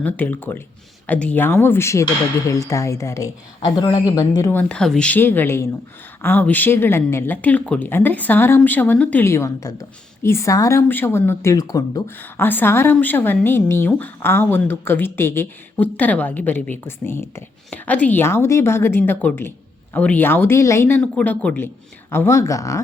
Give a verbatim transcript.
ಅನ್ನು ತಿಳ್ಕೊಳ್ಳಿ. ಅದು ಯಾವ ವಿಷಯದ ಬಗ್ಗೆ ಹೇಳ್ತಾ ಇದ್ದಾರೆ, ಅದರೊಳಗೆ ಬಂದಿರುವಂತಹ ವಿಷಯಗಳೇನು, ಆ ವಿಷಯಗಳನ್ನೆಲ್ಲ ತಿಳ್ಕೊಳ್ಳಿ. ಅಂದರೆ ಸಾರಾಂಶವನ್ನು ತಿಳಿಯುವಂಥದ್ದು. ಈ ಸಾರಾಂಶವನ್ನು ತಿಳ್ಕೊಂಡು ಆ ಸಾರಾಂಶವನ್ನೇ ನೀವು ಆ ಒಂದು ಕವಿತೆಗೆ ಉತ್ತರವಾಗಿ ಬರೀಬೇಕು ಸ್ನೇಹಿತರೆ. ಅದು ಯಾವುದೇ ಭಾಗದಿಂದ ಕೊಡಲಿ, ಅವರು ಯಾವುದೇ ಲೈನನ್ನು ಕೂಡ ಕೊಡಲಿ, ಆವಾಗ